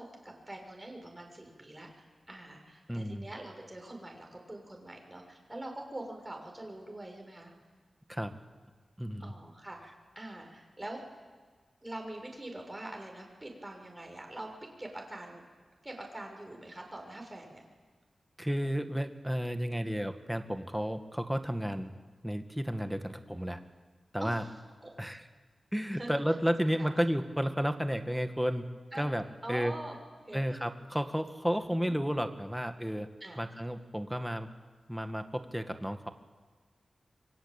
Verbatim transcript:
กับแฟนคนเนี้ยอยู่ประมาณสี่ปีแล้วอาอืแต่ทีเนี้ยมเราไปเจอคนใหม่เราก็ปลื้มคนใหม่เนาะแล้วเราก็กลัวคนเก่าเขาจะรู้ด้วยใช่ไหมคะครับอืมอ๋อค่ะอาแล้วเรามีวิธีแบบว่าอะไรนะปิดบังยังไงอะเราปิดเก็บอาการเก็บอาการอยู่ไหมคะต่อหน้าแฟนเนี่ยคือเวเอ่อยังไงดีอะแฟนผมเขาเขาก็ทำงานในที่ทำงานเดียวกันกับผมแหละแต่อ๋อว่า โอ้ แต่แล้วแล้วทีนี้มันก็ค่ะอยู่คนละคนละแผนกด้วยไงคุณก็อาแบบอ๋อเออโอเคเออครับเขาเขาเขาก็คงไม่รู้หรอกแบบว่าเอออาบางครั้งผมก็มามามาพบเจอกับน้องเขา